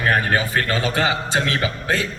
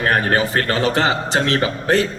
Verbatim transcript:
งานอยู่ในออฟฟิศเนาะเราก็จะมีแบบเอ้ย